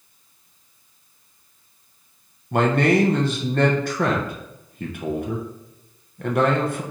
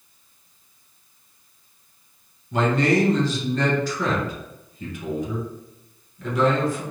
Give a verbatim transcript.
"My name is Ned Trent," he told her, "and I am from